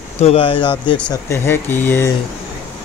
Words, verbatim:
तो गाइस आप देख सकते हैं कि ये